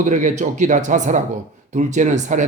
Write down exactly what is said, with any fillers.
들에게 쫓기다 자살하고 둘째는 살해